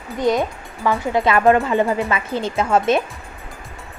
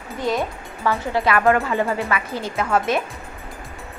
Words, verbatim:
দিয়ে মাংসটাকে আবারও ভালোভাবে মাখিয়ে নিতে হবে।